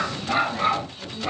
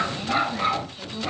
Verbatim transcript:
(no speech)